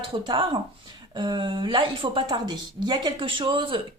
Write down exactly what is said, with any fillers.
trop tard, euh, là il faut pas tarder. Il y a quelque chose